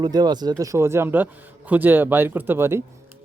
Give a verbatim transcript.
দেওয়া আছে যাতে সহজে আমরা খুঁজে বাইর করতে পারি।